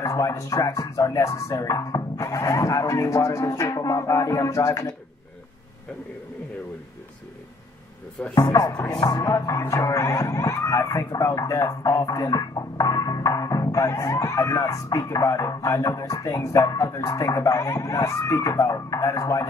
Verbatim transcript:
That's why distractions are necessary. I don't need water to drip on my body. I'm driving it. Let me, let me hear what he just said. I think about death often, but I do not speak about it. I know there's things that others think about and do not speak about. That is why